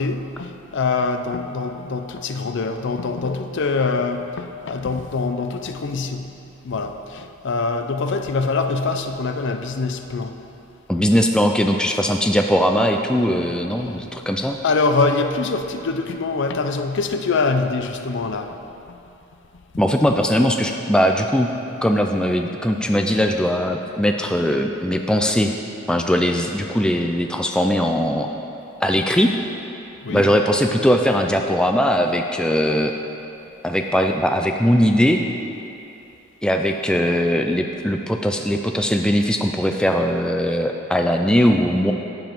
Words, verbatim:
euh, dans, dans, dans toutes ses grandeurs, dans, dans, dans, toute, euh, dans, dans, dans toutes ses conditions. Voilà. Euh, donc en fait, il va falloir que je fasse ce qu'on appelle un business plan. Un business plan, ok, donc que je fasse un petit diaporama et tout, euh, non, un truc comme ça. Alors, euh, il y a plusieurs types de documents, ouais, tu as raison. Qu'est-ce que tu as à l'idée justement là? Bah, en fait, moi personnellement, ce que je, bah, du coup, comme là, vous m'avez, comme tu m'as dit là, je dois mettre euh, mes pensées, enfin, je dois les, du coup, les, les transformer en à l'écrit. Oui. Bah, j'aurais pensé plutôt à faire un diaporama avec, euh, avec, par, bah, avec mon idée. Et avec euh, les, le poten- les potentiels bénéfices qu'on pourrait faire euh, à l'année ou au mois.